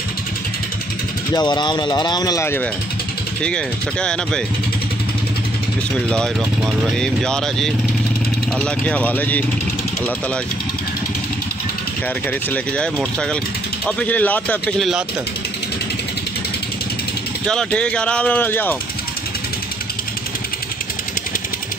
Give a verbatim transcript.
जाओ आराम नाल आराम नाल आ जाए। ठीक है सटिया है ना पे। बिस्मिल्लाहिर्रहमानिर्रहीम जा रहा जी अल्लाह के हवाले जी। अल्लाह ताला खैर खैरियत से लेके जाए मोटरसाइकिल। और पिछली लात पिछली लात चलो ठीक है आराम नाल जाओ।